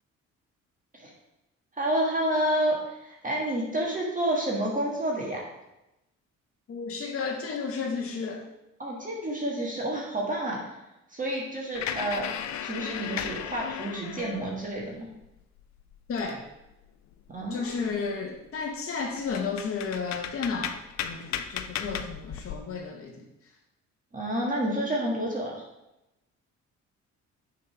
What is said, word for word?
h e l l o h e l l o 哎，你都是做什么工作的呀？我是一个建筑设计师。哦，建筑设计师，哇，好棒啊！所以就是呃，平时你就是画图纸、建模之类的吗？对，就啊，是，但现在基本都是电脑为主，就不做什么手绘的了已经。啊，那你做这行多久了？